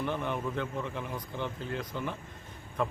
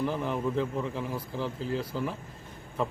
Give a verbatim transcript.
నా హృదయపూర్వక నమస్కారాలు తెలియజేస్తున్నా.